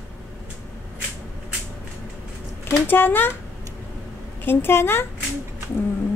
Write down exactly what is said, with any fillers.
괜찮아? 괜찮아? 음.